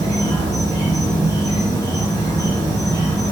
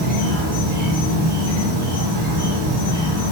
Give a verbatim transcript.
(no speech)